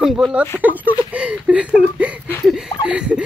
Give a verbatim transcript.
बोला